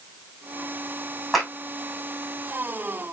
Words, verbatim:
(no speech)